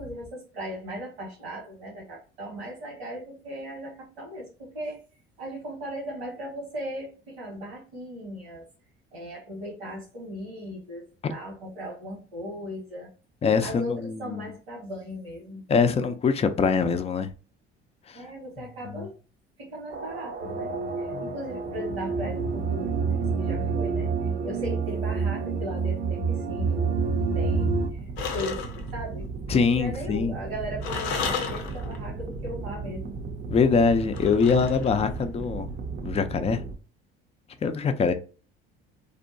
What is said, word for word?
Inclusive essas praias mais afastadas, né, da capital, mais legais do que as da capital mesmo, porque a de Fortaleza é mais para você ficar nas barraquinhas, é, aproveitar as comidas e tal, comprar alguma coisa. As Essa outras são não, mais para banho mesmo. essa não curte a praia mesmo, né? É, você acaba ficando mais barato, né? Inclusive, por exemplo, da Praia do Futuro, disse que já foi, né? Eu sei que tem barraca que lá dentro tem piscina, tem coisas, sabe? Não Sim, é nem sim. a galera prefere dentro da barraca do que o mar mesmo. Verdade. Eu ia lá na barraca do, do jacaré. Acho que era do jacaré.